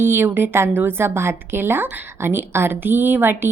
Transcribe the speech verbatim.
एवढे तांदूळचा भात केला आणि अर्धी वाटी